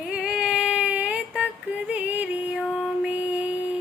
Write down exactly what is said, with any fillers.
ये तकदीरियों में